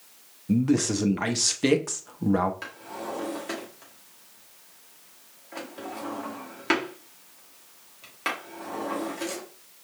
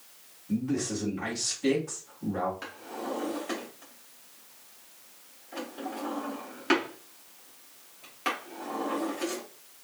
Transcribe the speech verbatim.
This is a nice fix, Ralph.